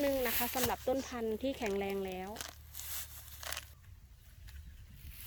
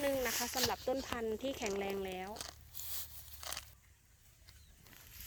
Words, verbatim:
หนึ่งนะคะสำหรับต้นพันธุ์ที่แข็งแรงแล้ว